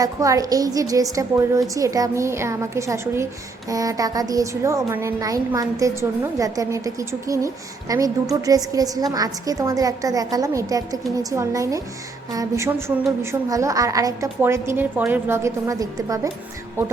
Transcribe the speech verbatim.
দেখো আর এই যে ড্রেসটা পরে রয়েছি এটা আমি আমাকে শাশুড়ি টাকা দিয়েছিল মানে নাইন মান্থের জন্য যাতে আমি একটা কিছু কিনি। আমি দুটো ড্রেস কিনেছিলাম, আজকে তোমাদের একটা দেখালাম, এটা একটা কিনেছি অনলাইনে, ভীষণ সুন্দর ভীষণ ভালো। আর আরেকটা পরের দিনের পরের ব্লগে তোমরা দেখতে পাবে, ওটা